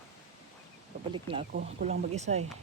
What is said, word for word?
Babalik na ako. Ako lang mag-isa eh.